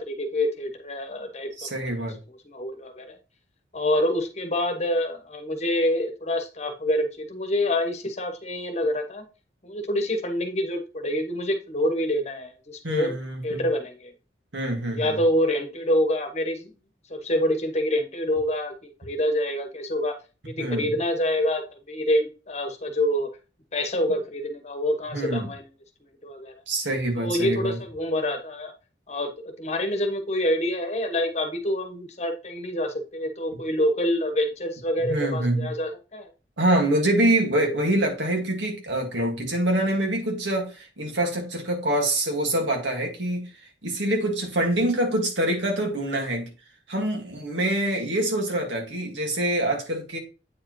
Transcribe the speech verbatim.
तरीके के theatre type का सही मतलब बात। उसमें हॉल वगैरह। और उसके बाद अ, मुझे थोड़ा स्टाफ वगैरह भी चाहिए, तो मुझे अ, इस हिसाब से ये लग रहा था, मुझे थोड़ी-सी फंडिंग की ज़रूरत पड़ेगी, क्योंकि मुझे एक फ्लोर भी लेना है, जिस हुँ, पे हुँ, थिएटर हुँ। बनेंगे। हुँ, हुँ, या तो हुँ। वो रेंटेड होगा, मेरी सबसे बड़ी चिंता है कि रेंटेड होगा कि खरीदा जाएगा, कैसे होगा? यदि हुँ। खरीदना जाएगा तब भी रेंट अ, उसका जो पैसा होगा खरीदने का, वो कहाँ से लाऊँगा हुँ। इन्वेस्टमेंट वगैरह? सही बात, तो ये सही थोड़ा-सा बात। घूम रहा था। अ, त तुम्हारी नज़र में कोई आइडिया है? लाइक अभी तो हम शार्क टैंक नहीं जा सकते, तो कोई लोकल वेंचर्स वगैरह के हुँ, पास जाया हुँ। जा सकता है? हाँ, मुझे भी व वही लगता है, क्योंकि अ, क्लाउड किचन बनाने में भी कुछ इंफ्रास्ट्रक्चर का कॉस्ट वो सब आता है, कि इसीलिए कुछ फंडिंग का कुछ तरीका तो ढूँढना है। हम मैं ये सोच रहा था कि जैसे आजकल के